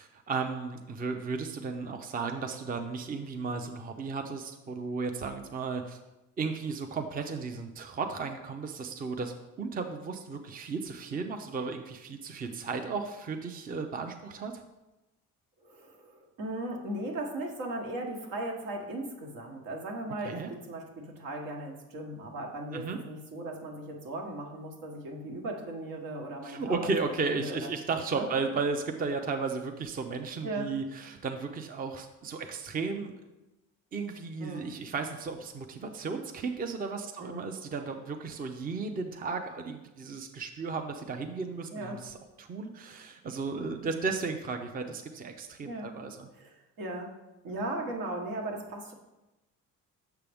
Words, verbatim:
Ähm, wü würdest du denn auch sagen, dass du da nicht irgendwie mal so 'n Hobby hattest, wo du jetzt, sagen wir jetzt mal, irgendwie so komplett in diesen Trott reingekommen bist, dass du das unterbewusst wirklich viel zu viel machst oder irgendwie viel zu viel Zeit auch für dich, äh, beansprucht hat? Hm, ne, das nicht, sondern eher die freie Zeit insgesamt. Also, sagen wir mal, ich Okay. gehe zum Beispiel total gerne ins Gym, aber bei mir ist es Mhm. nicht so, dass man sich jetzt Sorgen machen muss, dass ich irgendwie übertrainiere oder meinen Körper Okay, zu okay, viel, ich ich ich dachte äh schon, ne? weil weil es gibt da ja teilweise wirklich so Menschen, Ja. die dann wirklich auch so extrem irgendwie ich Mhm. ich weiß nicht so, ob das Motivationskick ist oder was es auch immer ist, die dann da wirklich so jeden Tag irgendwie dieses Gespür haben, dass sie da hingehen müssen und Ja. das auch tun. Also, äh, des deswegen frage ich, weil das gibt's ja extrem Ja. teilweise. Ja. Ja, genau. Ne, aber das passt